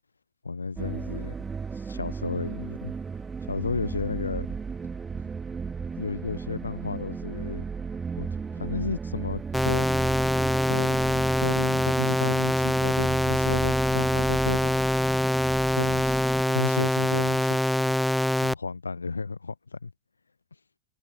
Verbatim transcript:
我那真的是小时候的，小时候有些那个有有些漫画都是，反正是什么。荒诞就会很荒诞。